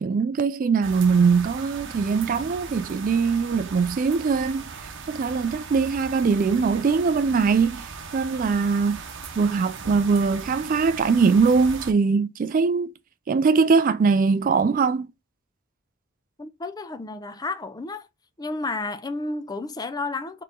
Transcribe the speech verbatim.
những cái khi nào mà mình có thời gian trống á, thì chị đi du lịch một xíu thêm, có thể là chắc đi hai ba địa điểm nổi tiếng ở bên này, nên là vừa học và vừa khám phá trải nghiệm luôn. Thì chị thấy em thấy cái kế hoạch này có ổn không? Em thấy cái hình này là khá ổn á, nhưng mà em cũng sẽ lo lắng